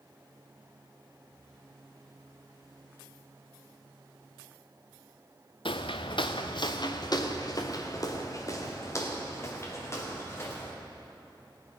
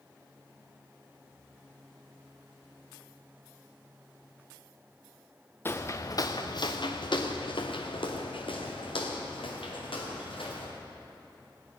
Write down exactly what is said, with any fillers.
(no speech)